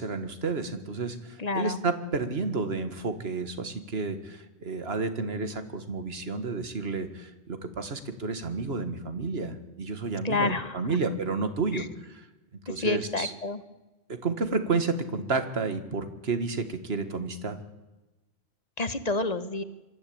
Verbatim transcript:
serán ustedes. Entonces, él Claro. está perdiendo de enfoque eso, así que, eh, ha de tener esa cosmovisión de decirle: "Lo que pasa es que tú eres amigo de mi familia, y yo soy amiga de Claro. tu familia, pero no tuyo". Sí, Entonces, exacto. eh, ¿con qué frecuencia te contacta y por qué dice que quiere tu amistad? Casi todos los di